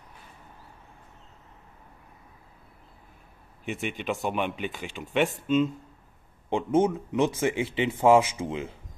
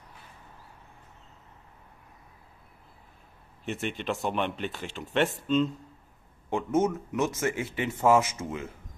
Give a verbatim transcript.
Hier seht ihr das nochmal im Blick Richtung Westen. Und nun nutze ich den Fahrstuhl.